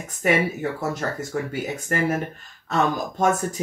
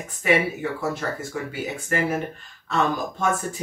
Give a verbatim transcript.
extend, your contract is going to be extended. Um, positive